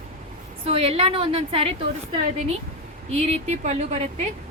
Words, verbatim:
So ಎಲ್ಲಾನು ಒಂದೊಂದು ಸಾರಿ ತೋರಿಸ್ತಾ ಇದ್ದೀನಿ. ಈ ರೀತಿ ಪಲ್ಲು ಬರುತ್ತೆ.